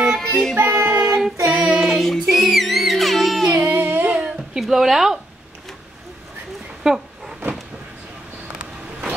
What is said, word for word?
Happy birthday to you. Can you blow it out? Go.